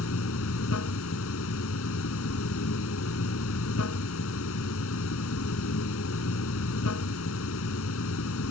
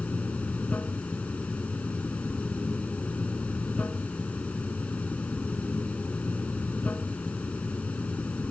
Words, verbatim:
(no speech)